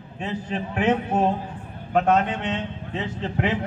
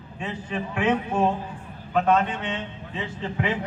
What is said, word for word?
देश से प्रेम को बताने में, देश के प्रेम